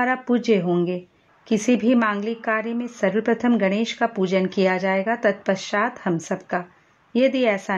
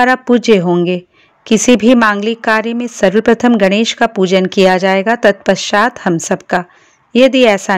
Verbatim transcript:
द्वारा पूज्य होंगे। किसी भी मांगलिक कार्य में सर्वप्रथम गणेश का पूजन किया जाएगा, तत्पश्चात हम सबका। यदि ऐसा